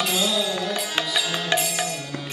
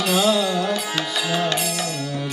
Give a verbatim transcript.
(no speech)